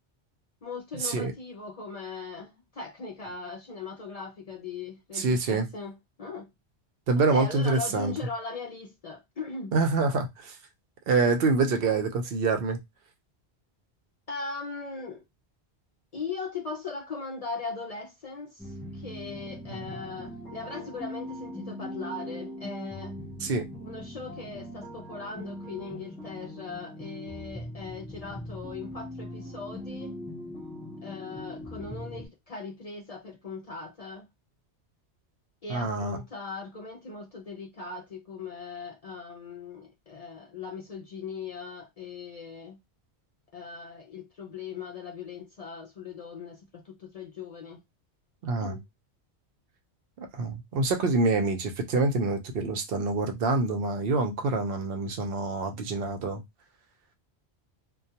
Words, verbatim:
Molto Sì, innovativo come tecnica cinematografica di sì, sì, registrazione. Ah, davvero ok, molto allora lo interessante. aggiungerò alla mia lista. Eh, tu invece che hai da consigliarmi? Ehm, io ti posso raccomandare Adolescence, che eh, ne avrai sicuramente sentito parlare. È Sì, uno show che sta spopolando qui in Inghilterra e è girato in quattro episodi eh, con un'unica ripresa per puntata e ah, affronta argomenti molto delicati come ehm, eh, la misoginia e eh, il problema della violenza sulle donne, soprattutto tra i giovani. ah, ah. Un sacco di miei amici effettivamente mi hanno detto che lo stanno guardando, ma io ancora non mi sono avvicinato.